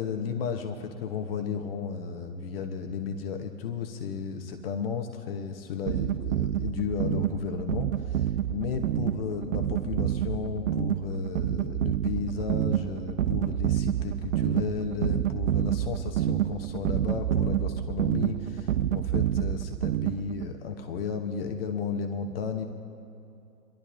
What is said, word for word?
Euh, L'image en fait que renvoie l'Iran euh, via les, les médias et tout, c'est c'est un monstre et cela est, euh, est dû à leur gouvernement. Mais pour euh, la population, pour euh, le paysage, pour les sites culturels, pour la sensation qu'on sent là-bas, pour la gastronomie, en fait, c'est un pays incroyable. Il y a également les montagnes.